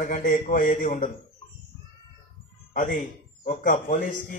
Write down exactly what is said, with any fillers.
కంటే ఎక్కువ ఏది ఉండదు. అది ఒక్క పోలీస్కి